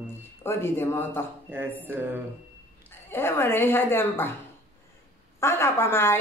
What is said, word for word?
obi dị m ụtọ. E nwere ihe dị mkpa. Anakwa m